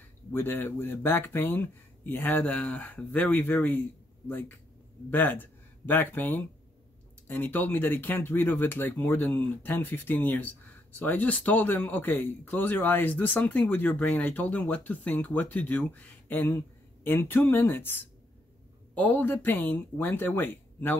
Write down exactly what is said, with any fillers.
with a with a back pain. He had a very very like bad back pain, and he told me that he can't read of it like more than ten fifteen years. So I just told him, okay, close your eyes, do something with your brain. I told him what to think, what to do, and in two minutes all the pain went away. Now